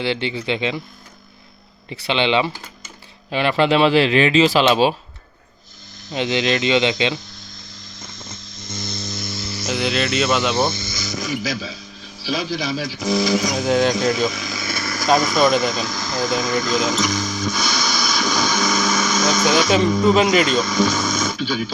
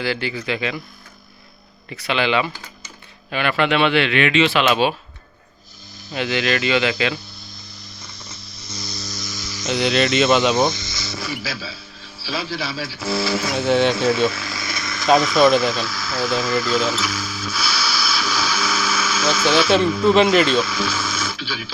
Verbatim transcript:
Disk দেখেন, disk চালাইলাম। এখন আপনাদের মাঝে রেডিও চালাবো। এই যে রেডিও দেখেন, এই যে রেডিও বাজাবো, এই যে রেডিও টাইম শহরে দেখেন, এই দেখেন রেডিও দেখেন, F M two band radio.